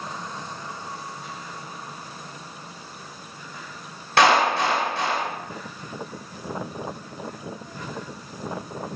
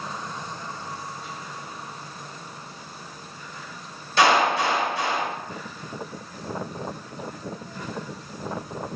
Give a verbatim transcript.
(no speech)